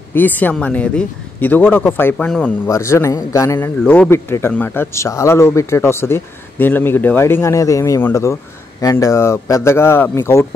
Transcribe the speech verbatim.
PCM అనేది ఇది కూడా ఒక ఫైవ్ పాయింట్ వన్ వర్జనే, కానీ ఏంటంటే లో బిట్ రేట్ అనమాట, చాలా లో బిట్ రేట్ వస్తుంది. దీంట్లో మీకు డివైడింగ్ అనేది ఏమీ ఉండదు అండ్ పెద్దగా మీకు అవుట్